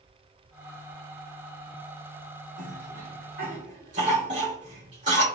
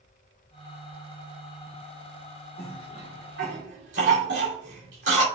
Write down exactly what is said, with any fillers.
(no speech)